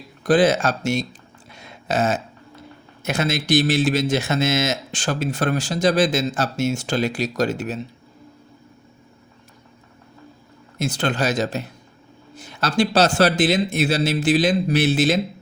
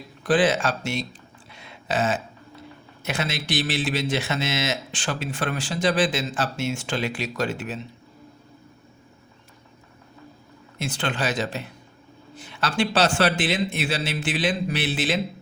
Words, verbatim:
করে আপনি এখানে একটি ইমেল দিবেন যেখানে সব ইনফরমেশন যাবে, দেন আপনি ইনস্টলে ক্লিক করে দিবেন, ইনস্টল হয়ে যাবে। আপনি পাসওয়ার্ড দিলেন, ইউজার নেম দিলেন, মেইল দিলেন,